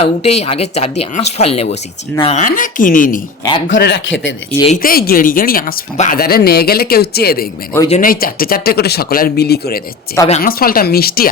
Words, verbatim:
উঠেই আগে চারদিকে আঁশফল নিয়ে বসেছি। না না কিনিনি, এক ঘরেটা খেতে দে। এইটাই গেড়ি গেড়ি আঁশফল বাজারে নিয়ে গেলে কেউ চেয়ে দেখবেন, ওই জন্য এই চারটে চারটে করে সকলের বিলি করে দিচ্ছে। তবে আঁশফলটা মিষ্টি